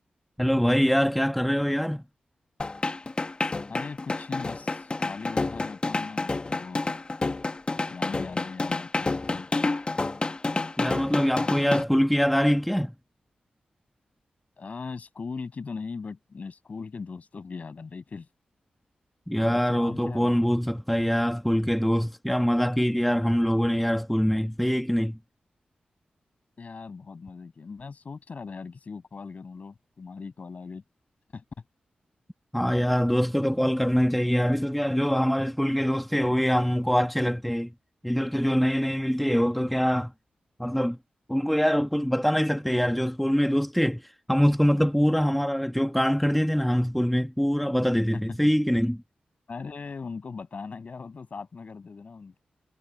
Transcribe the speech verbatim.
Hello भाई, यार क्या कर रहे हो यार। अरे कुछ नहीं, बस खाली बैठा रहता हूँ ना, तो पुरानी यादें याद आती रहती है। यार मतलब आपको यार स्कूल की याद आ रही है क्या। आ, स्कूल की तो नहीं, बट स्कूल के दोस्तों की याद आ रही फिर। यार वो तो कौन भूल सकता है यार, स्कूल के दोस्त क्या मजा की थी यार हम लोगों ने यार स्कूल में, सही है कि नहीं। यार बहुत मजे किए। मैं सोच रहा था यार किसी को कॉल करूँ, लो तुम्हारी कॉल आ गई। हाँ यार, दोस्त को तो कॉल करना ही चाहिए। अभी तो क्या, जो हमारे स्कूल के दोस्त थे वही हमको अच्छे लगते हैं। इधर तो जो नए नए मिलते हैं वो तो क्या, मतलब उनको यार कुछ बता नहीं सकते यार। जो स्कूल में दोस्त थे, हम उसको मतलब पूरा हमारा जो कांड कर देते ना, हम स्कूल में पूरा बता देते थे, सही है कि नहीं। अरे उनको बताना क्या, वो तो साथ में करते थे ना उनके।